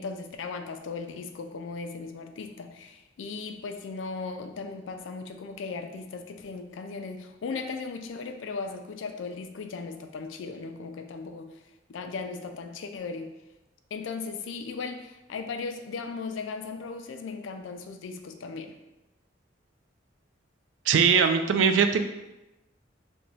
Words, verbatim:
entonces te aguantas todo el disco como de ese mismo artista. Y pues si no, también pasa mucho como que hay artistas que tienen canciones, una canción muy chévere, pero vas a escuchar todo el disco y ya no está tan chido, ¿no? Como que tampoco, ya no está tan chévere. Entonces sí, igual hay varios, digamos, de Guns N' Roses, me encantan sus discos también. Sí, a mí también, fíjate,